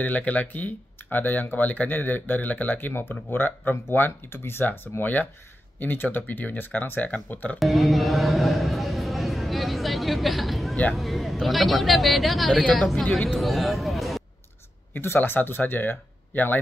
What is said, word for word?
dari laki-laki, ada yang kebalikannya dari laki-laki maupun perempuan, itu bisa semua ya. Ini contoh videonya, sekarang saya akan puter. Nggak bisa juga. Ya, teman-teman. Dari ya, contoh video itu, itu salah satu saja ya. Yang lain